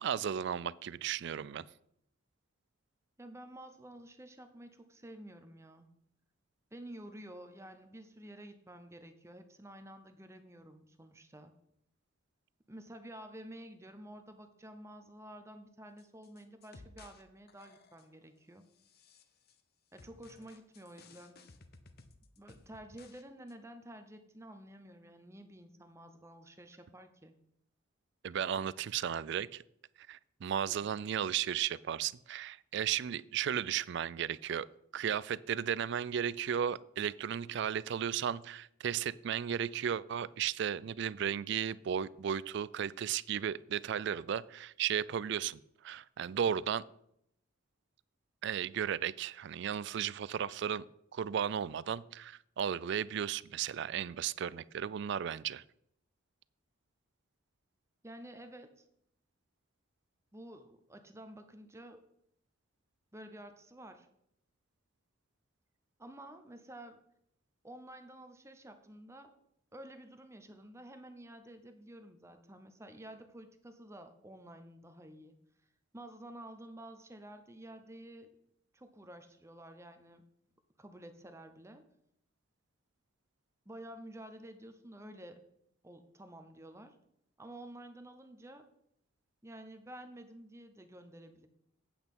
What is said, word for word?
Mağazadan almak gibi düşünüyorum ben. Ya ben mağazadan alışveriş yapmayı çok sevmiyorum ya. Beni yoruyor. Yani bir sürü yere gitmem gerekiyor. Hepsini aynı anda göremiyorum sonuçta. Mesela bir A V M'ye gidiyorum. Orada bakacağım mağazalardan bir tanesi olmayınca başka bir A V M'ye daha gitmem gerekiyor. Ya çok hoşuma gitmiyor o yüzden. Böyle tercih edenin de neden tercih ettiğini anlayamıyorum. Yani niye bir insan mağazadan alışveriş yapar ki? E ben anlatayım sana direkt. Mağazadan niye alışveriş yaparsın? E şimdi şöyle düşünmen gerekiyor. Kıyafetleri denemen gerekiyor. Elektronik alet alıyorsan test etmen gerekiyor. İşte ne bileyim rengi, boy, boyutu, kalitesi gibi detayları da şey yapabiliyorsun. Yani doğrudan e, görerek hani yanıltıcı fotoğrafların kurbanı olmadan algılayabiliyorsun mesela. En basit örnekleri bunlar bence. Yani evet, bu açıdan bakınca böyle bir artısı var. Ama mesela online'dan alışveriş yaptığımda öyle bir durum yaşadığımda hemen iade edebiliyorum zaten. Mesela iade politikası da online'ın daha iyi. Mağazadan aldığım bazı şeylerde iadeyi çok uğraştırıyorlar yani kabul etseler bile. Bayağı mücadele ediyorsun da öyle ol, tamam diyorlar. Ama online'dan alınca yani beğenmedim diye de gönderebilirim.